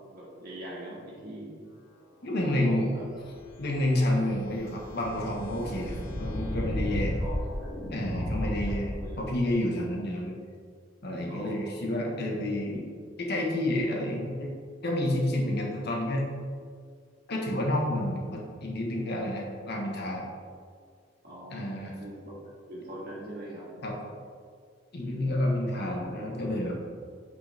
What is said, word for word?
แบบใหญ่ๆเนาะมีที่ก็เล็งๆเล็งๆชานเมืองไปอยู่ครับบางกอกก็โอเคมันก็ไม่ได้แย่เออก็ไม่ได้แย่เพราะพี่ก็อยู่แถวนั้นอยู่แล้วอะไรก็เลยคิดว่าเออไปใกล้ๆพี่อะไรก็มีคิดๆเหมือนกันแต่ตอนนี้ก็ถือว่านอกเมืองอีกนิดนึงก็อะไรนะรามอินทราอ๋ออ่าอยู่อยู่โซนนั้นใช่ไหมครับครับอีกนิดนึงก็รามอินทราแล้วก็เลยแบบ